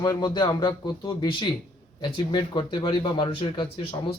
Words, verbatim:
সময়ের মধ্যে আমরা কত বেশি অ্যাচিভমেন্ট করতে পারি বা মানুষের কাছে সমস্ত